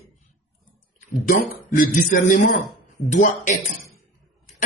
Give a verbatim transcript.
Donc, le discernement doit être